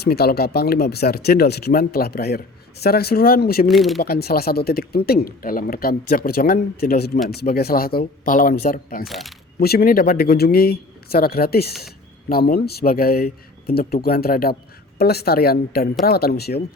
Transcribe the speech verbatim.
resmi Taloka Panglima Besar Jenderal Sudirman telah berakhir. Secara keseluruhan, museum ini merupakan salah satu titik penting dalam merekam jejak perjuangan Jenderal Sudirman sebagai salah satu pahlawan besar bangsa. Museum ini dapat dikunjungi secara gratis, namun sebagai bentuk dukungan terhadap pelestarian dan perawatan museum,